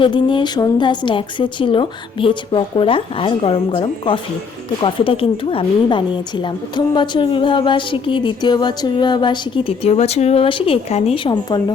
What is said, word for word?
সেদিনে সন্ধ্যা স্ন্যাক্সে ছিল ভেজ পকোড়া আর গরম গরম কফি। তো কফিটা কিন্তু আমিই বানিয়েছিলাম। প্রথম বছর বিবাহবার্ষিকী, দ্বিতীয় বছর বিবাহবার্ষিকী, তৃতীয় বছর বিবাহবার্ষিকী এখানেই সম্পন্ন